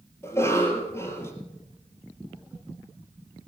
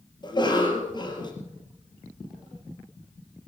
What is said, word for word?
(no speech)